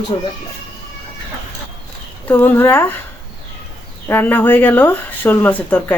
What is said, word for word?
তো বন্ধুরা রান্না হয়ে গেল শোল মাছের তরকারি।